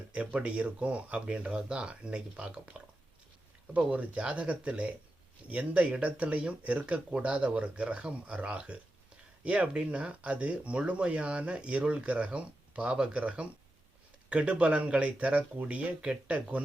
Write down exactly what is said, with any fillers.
எப்படி இருக்கும் அப்படின்றது தான் இன்றைக்கி பார்க்க போகிறோம். இப்போ ஒரு ஜாதகத்தில் எந்த இடத்துலையும் இருக்கக்கூடாத ஒரு கிரகம் ராகு. ஏன் அப்படின்னா அது முழுமையான இருள் கிரகம், பாவ கிரகம், கெடுபலன்களை தரக்கூடிய கெட்ட குண